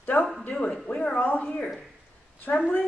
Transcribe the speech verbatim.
Don't do it. We are all here. Trembling